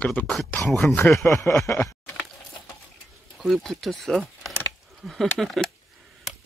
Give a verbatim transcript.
그래도 그 다 먹은 거야. 거기 붙었어.